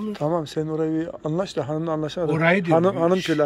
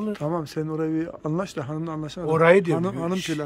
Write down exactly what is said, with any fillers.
Tamam sen orayı anlaş da hanımla anlaşalım. Orayı diyorum. Hanım, hanım köle.